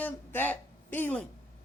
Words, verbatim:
that feeling.